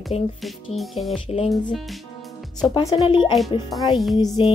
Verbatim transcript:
think fifty Kenya shillings. So personally I prefer using